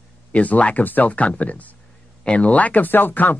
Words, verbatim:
is lack of self-confidence. And lack of self-confidence